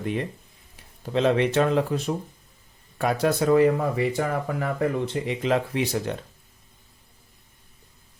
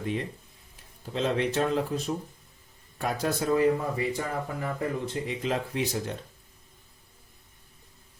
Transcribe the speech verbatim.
કરીએ તો પહેલાં વેચાણ લખીશું. કાચા સરવૈયામાં વેચાણ આપણને આપેલું છે એક લાખ વીસ હજાર.